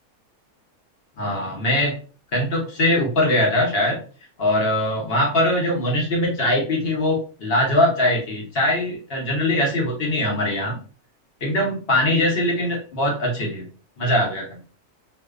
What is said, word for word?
हाँ, मैं गंतुक से ऊपर गया था शायद। और वहां पर जो मनुष्य की मैं चाय पी थी वो लाजवाब चाय थी। चाय जनरली ऐसी होती नहीं है हमारे यहाँ, एकदम पानी जैसी, लेकिन बहुत अच्छी थी। मजा आ गया था।